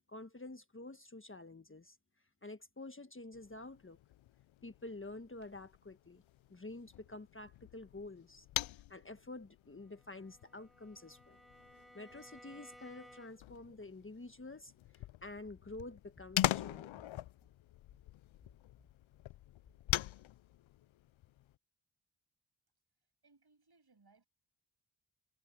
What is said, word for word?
Confidence grows through challenges, and exposure changes the outlook. People learn to adapt quickly, dreams become practical goals, and effort d- defines the outcomes as well. Metro cities kind of transform the individuals, and growth becomes visible. In conclusion, life